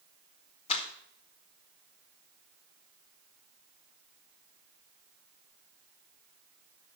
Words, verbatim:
(no speech)